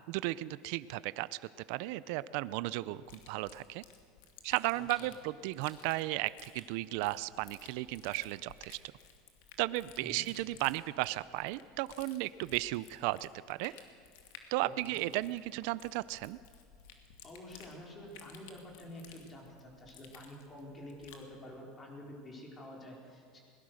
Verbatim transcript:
দুটোই কিন্তু ঠিকভাবে কাজ করতে পারে। এতে আপনার মনোযোগও খুব ভালো থাকে। সাধারণভাবে প্রতি ঘন্টায় এক থেকে দুই গ্লাস পানি খেলেই কিন্তু আসলে যথেষ্ট। তবে বেশি যদি পানি পিপাসা পায়, তখন একটু বেশিও খাওয়া যেতে পারে। তো আপনি কি এটা নিয়ে কিছু জানতে চাচ্ছেন? অবশ্যই আমি আসলে পানির ব্যাপারটা নিয়ে একটু জানতে চাচ্ছি। আসলে পানি কম খেলে কি হতে পারে? বা পানি যদি বেশি খাওয়া যায়